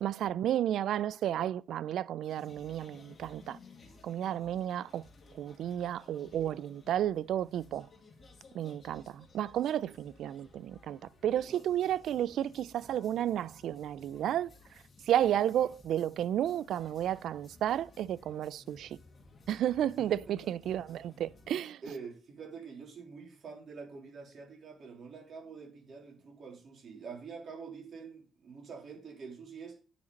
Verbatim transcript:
más armenia, va, no sé, hay, a mí la comida armenia me encanta. Comida armenia o judía o, o oriental de todo tipo. Me encanta. Va, a comer definitivamente me encanta. Pero si tuviera que elegir quizás alguna nacionalidad, si hay algo de lo que nunca me voy a cansar es de comer sushi. Definitivamente. Eh, fíjate que yo soy muy fan de la comida asiática, pero no le acabo de pillar el truco al sushi. Al fin y al cabo dicen mucha gente que el sushi es